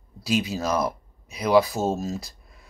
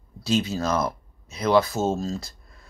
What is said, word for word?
DeviantArt, who I formed